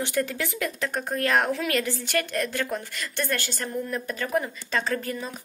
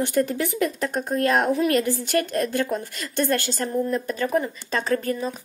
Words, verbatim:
Потому что это беззубик, так как я умею различать э, драконов. Ты знаешь, я самый умный по драконам. Так, рыбьенок.